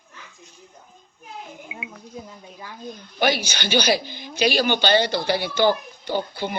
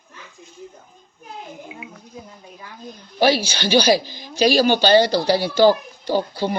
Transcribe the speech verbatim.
哎，对，这个没摆在头上，多多苦么？